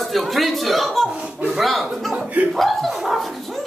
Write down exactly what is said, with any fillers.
Still creature on the ground.